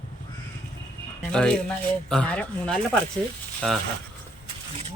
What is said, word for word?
മൂന്നാലിനെ പറിച്ച്